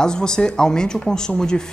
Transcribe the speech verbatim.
Caso você aumente o consumo de